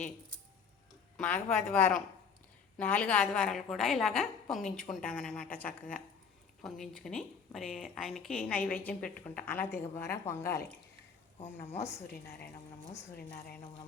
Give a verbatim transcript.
మాఘ ఆదివారం నాలుగు ఆదివారాలు కూడా ఇలాగా పొంగించుకుంటామన్నమాట. చక్కగా పొంగించుకుని మరి ఆయనకి నైవేద్యం పెట్టుకుంటాం. అలా దిగబారా పొంగాలి. ఓం నమో సూర్యనారాయణ, ఓం నమో సూర్యనారాయణ, ఓం నమో